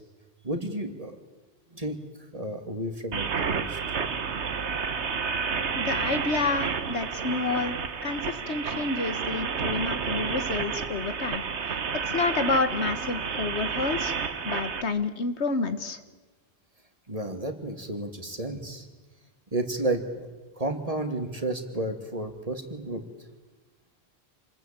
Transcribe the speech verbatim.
What did you uh, take uh, away from it the most? The idea that small, consistent changes lead to remarkable results over time. It's not about massive overhauls, but tiny improvements. Well, that makes so much sense. It's like compound interest, but for personal growth.